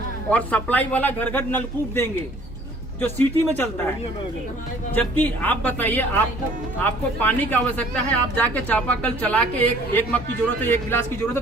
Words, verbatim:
और सप्लाई वाला घर घर नलकूप देंगे जो सिटी में चलता है। जबकि आप बताइए, आपको आपको पानी की आवश्यकता है, आप जाके चापाकल चला के एक एक मग की जरूरत है, एक गिलास की जरूरत है,